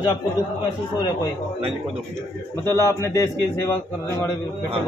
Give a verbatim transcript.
आपको दुख महसूस हो रहा है कोई? नहीं, कोई दुख नहीं। मतलब आपने देश की सेवा करने वाले